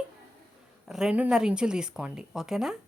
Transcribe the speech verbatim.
రెండున్నర ఇంచులు తీసుకోండి, ఓకేనా.